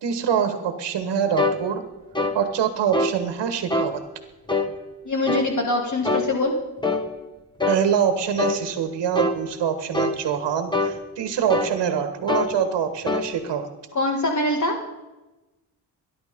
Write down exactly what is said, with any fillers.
तीसरा ऑप्शन है राठौड़ और चौथा ऑप्शन है शेखावत। ये मुझे नहीं पता, ऑप्शन फिर से बोल। पहला ऑप्शन है सिसोदिया, दूसरा ऑप्शन है चौहान, तीसरा ऑप्शन है राठौड़ और चौथा ऑप्शन है शेखावत। कौन सा पैनल था?